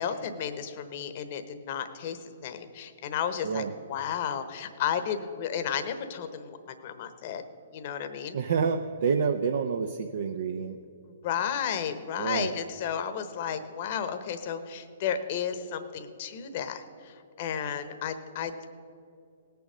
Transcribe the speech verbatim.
else had made this for me, and it did not taste the same, and I was just like, Right. "Wow." I didn't rea and I never told them what my grandma said, you know what I mean? They know they don't know the secret ingredient. Right, right, Right. and so I was like, "Wow, okay, so there is something to that," and I I